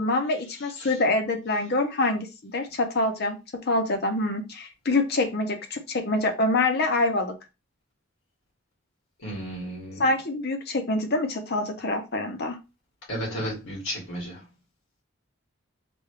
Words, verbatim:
bulunan ve içme suyu da elde edilen göl hangisidir? Çatalca. Çatalca'da. Hmm. Büyükçekmece, Küçükçekmece, Ömer'le Ayvalık. Hmm, Sanki Büyükçekmece değil mi Çatalca taraflarında? evet evet Büyükçekmece.